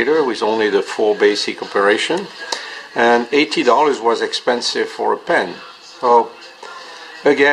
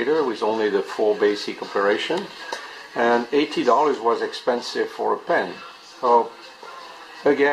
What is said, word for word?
with only the full basic operation, and eighty dollars was expensive for a pen. So again,